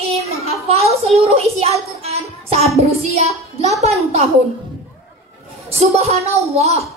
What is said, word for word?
menghafal seluruh isi Al-Quran saat berusia delapan tahun. Subhanallah,